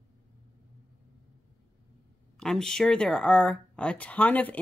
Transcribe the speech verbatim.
I'm sure there are a ton of